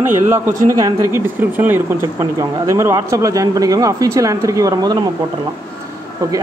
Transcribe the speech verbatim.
எல்லா क्वेश्चनக்கு answer key டிஸ்கிரிப்ஷன்ல இருக்கும், செக் பண்ணிக்கோங்க. அதே மாதிரி வாட்ஸ்அப்ல ஜாயின் பண்ணிக்கோங்க. அஃபிஷியல் ஆன்சர் கீ வரும்போது நம்ம போட்டுறலாம். ஓகே.